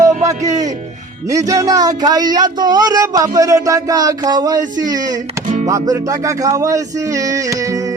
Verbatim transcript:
বাকি নিজে না খাইয়া তোর বাপের টাকা খাওয়াইছি, বাপের টাকা খাওয়াইছি।